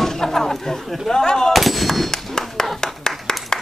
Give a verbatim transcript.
Brawo!